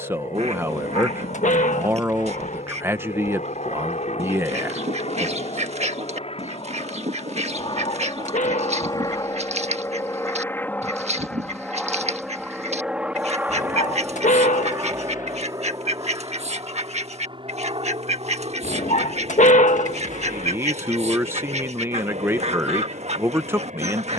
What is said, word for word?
So, however, the moral of the tragedy at La Bruyere. These who were seemingly in a great hurry overtook me and